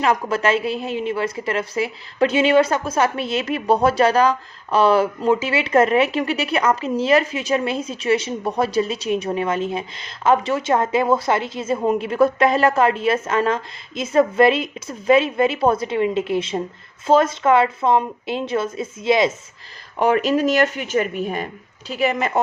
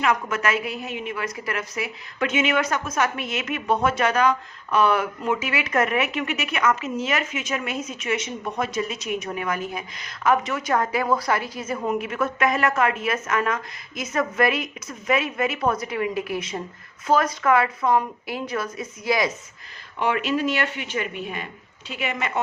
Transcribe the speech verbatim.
आपको बताई गई है यूनिवर्स की तरफ से, बट यूनिवर्स आपको साथ में ये भी बहुत ज़्यादा मोटिवेट कर रहे हैं, क्योंकि देखिए आपके नियर फ्यूचर में ही सिचुएशन बहुत जल्दी चेंज होने वाली है। आप जो चाहते हैं वो सारी चीज़ें होंगी, बिकॉज पहला कार्ड यस आना is a very it's a very very positive indication. First card from angels is yes, और इन द नियर फ्यूचर भी है, ठीक है। मैं